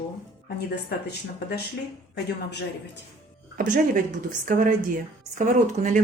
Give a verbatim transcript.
Они достаточно подошли. Пойдем обжаривать. Обжаривать буду в сковороде. В сковородку наливаю